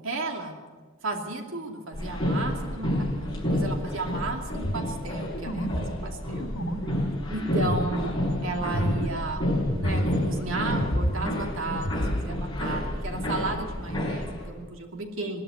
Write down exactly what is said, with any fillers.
Ela fazia tudo, fazia a massa do macarrão, depois ela fazia a massa do pastel, porque ela ia fazer pastel. Então, ela ia, né, cozinhar, cortar as batatas, fazer a batata, porque era salada de maionese, então não podia comer quente.